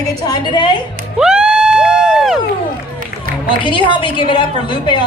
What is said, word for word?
Good time today? Woo! Well, can you help me give it up for Lupe?